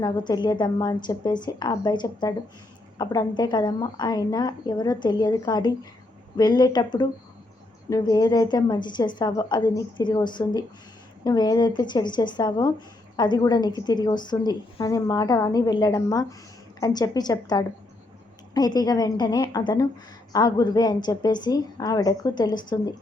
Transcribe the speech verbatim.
నాకు తెలియదమ్మా అని చెప్పేసి ఆ అబ్బాయి చెప్తాడు. అప్పుడు అంతే కదమ్మా, ఆయన ఎవరో తెలియదు కానీ వెళ్ళేటప్పుడు నువ్వు ఏదైతే మంచి చేస్తావో అది నీకు తిరిగి వస్తుంది, నువ్వు ఏదైతే చెడు చేస్తావో అది కూడా నీకు తిరిగి వస్తుంది అనే మాట అని వెళ్ళాడమ్మా అని చెప్పి చెప్తాడు. అయితే ఇక వెంటనే అతను ఆ గురువే అని చెప్పేసి ఆవిడకు తెలుస్తుంది.